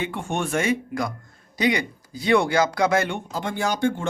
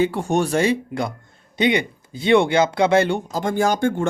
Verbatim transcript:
एक हो जाएगा। ठीक है, ये हो गया आपका वैल्यू। अब हम यहाँ पे गुणा